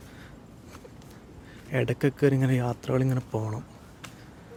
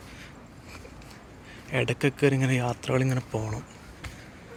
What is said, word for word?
ഇടയ്ക്കൊക്കെ ഇങ്ങനെ യാത്രകളിങ്ങനെ പോകണം.